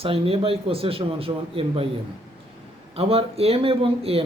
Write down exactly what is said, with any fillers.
Sign A by কোসের সমান সমান N by M. আবার এম এবং এন